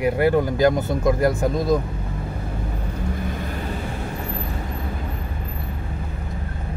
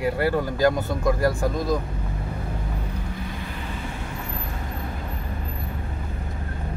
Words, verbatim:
Guerrero, le enviamos un cordial saludo.